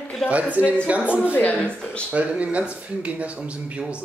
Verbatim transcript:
gedacht, weil das wäre zu unrealistisch. Weil in dem ganzen Film ging das um Symbiose.